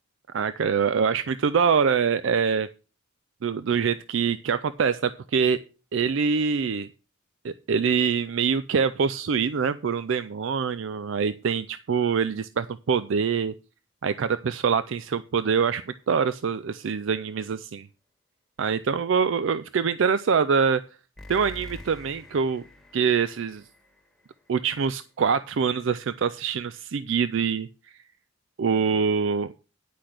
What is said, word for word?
Ah, cara, eu, eu acho muito da hora é, é, do, do jeito que, que acontece, né? Porque ele ele meio que é possuído, né, por um demônio. Aí tem, tipo, ele desperta um poder. Aí cada pessoa lá tem seu poder. Eu acho muito da hora essa- esses animes assim. Ah, então eu, vou- eu fiquei bem interessado. É, tem um anime também que eu que esses últimos quatro anos assim eu tô assistindo seguido e o